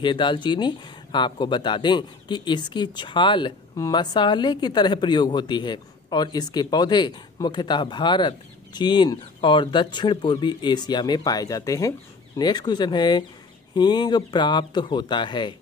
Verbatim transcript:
ये दालचीनी आपको बता दें कि इसकी छाल मसाले की तरह प्रयोग होती है और इसके पौधे मुख्यतः भारत, चीन और दक्षिण पूर्वी एशिया में पाए जाते हैं। नेक्स्ट क्वेश्चन है, हींग प्राप्त होता है।